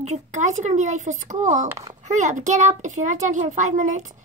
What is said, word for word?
You guys are going to be late for school. Hurry up, get up. If you're not done here in five minutes,